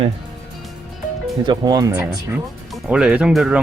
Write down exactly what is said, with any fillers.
진짜 고맙네. 응? 원래 예정대로라면